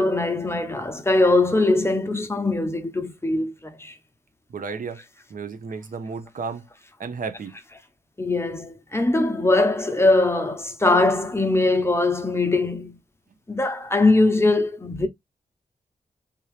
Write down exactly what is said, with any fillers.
Organize my task. I also listen to some music to feel fresh. Good idea. Music makes the mood calm and happy. Yes, and the work uh, starts email calls, meeting, the unusual